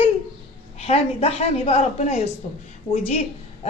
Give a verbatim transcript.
حامي، ده حامي بقى ربنا يستر. ودي